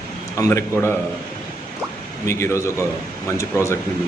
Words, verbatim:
అందరికి కూడా మీకు ఈరోజు ఒక మంచి ప్రాజెక్ట్ని